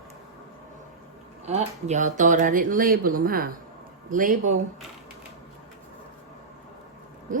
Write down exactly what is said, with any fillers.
Uh, y'all thought I didn't label them, huh? Label.